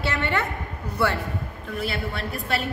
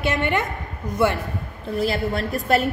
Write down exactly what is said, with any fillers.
क्या मेरा वन, तो हम लोग यहाँ पे वन की स्पेलिंग